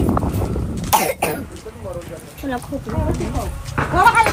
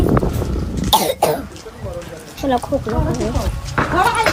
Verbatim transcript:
चला खोकला